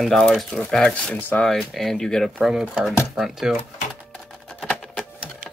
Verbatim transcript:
ten dollars worth of packs inside, and you get a promo card in the front too.